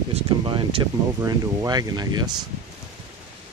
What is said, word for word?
Just come by and tip them over into a wagon, I guess.